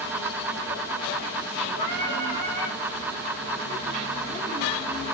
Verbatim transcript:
(no speech)